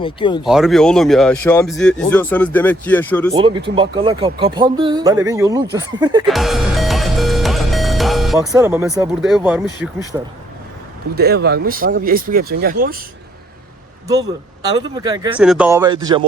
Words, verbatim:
Harbi oğlum ya. Şu an bizi oğlum izliyorsanız demek ki yaşıyoruz. Oğlum bütün bakkallar kap kapandı. Lan evin yolunu uçacağız. Baksana ama mesela burada ev varmış, yıkmışlar. Burada ev varmış. Kanka bir espri yapacaksın, gel. Boş, dolu. Anladın mı kanka? Seni dava edeceğim.